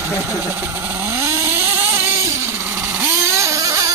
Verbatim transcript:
(no speech)